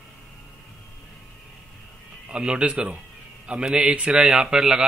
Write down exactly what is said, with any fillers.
अब नोटिस करो, अब मैंने एक सिरा यहाँ पर लगा